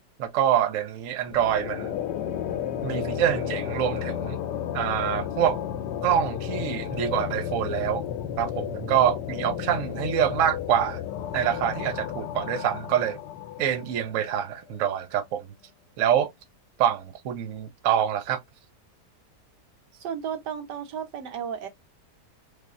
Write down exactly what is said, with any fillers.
แล้วก็เดี๋ยวนี้ Android มันมีฟีเจอร์เจ๋งๆรวมถึงอ่าพวกกล้องที่ดีกว่า iPhone แล้วครับผมแล้วก็มีออปชันให้เลือกมากกว่าในราคาที่อาจจะถูกกว่าด้วยซ้ำก็เลยเอ็นเอียงไปทาง Android ครับผมแล้วฝั่งคุณตองล่ะครับส่วนตัวตองตองชอบเป็น iOS